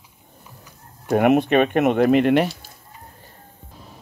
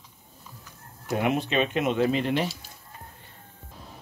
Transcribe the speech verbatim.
Tenemos que ver que nos dé, miren, eh.